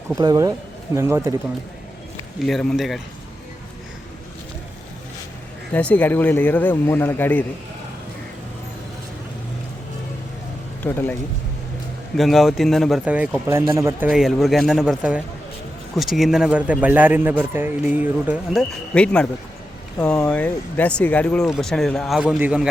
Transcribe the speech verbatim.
ಕೊಪ್ಪಳ ಇವಾಗ ಗಂಗಾವತಿ ತಡಿಪ ನೋಡಿ ಇಲ್ಲಿರ ಮುಂದೆ ಗಾಡಿ ಜಾಸ್ತಿ ಗಾಡಿಗಳಿಲ್ಲ, ಇರೋದೇ ಮೂರು ನಾಲ್ಕು ಗಾಡಿ ಇದೆ ಟೋಟಲಾಗಿ. ಗಂಗಾವತಿಯಿಂದನೂ ಬರ್ತವೆ, ಕೊಪ್ಪಳದಿಂದನೂ ಬರ್ತವೆ, ಯಲಬುರ್ಗಿಯಿಂದನೂ ಬರ್ತವೆ, ಕುಷ್ಟಗಿಯಿಂದನೂ ಬರ್ತವೆ, ಬಳ್ಳಾರಿಯಿಂದ ಬರ್ತವೆ. ಇಲ್ಲಿ ರೂಟ್ ಅಂದರೆ ವೆಯ್ಟ್ ಮಾಡಬೇಕು, ಜಾಸ್ತಿ ಗಾಡಿಗಳು ಬಸ್ ಸ್ಟ್ಯಾಂಡ್ ಇರಲ್ಲ, ಆಗೊಂದು ಈಗೊಂದು